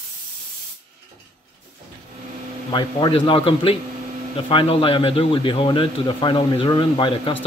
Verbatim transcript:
My part is now complete. The final diameter will be honed to the final measurement by the customer.